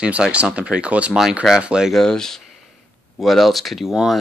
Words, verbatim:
Seems like something pretty cool. It's Minecraft Legos. What else could you want?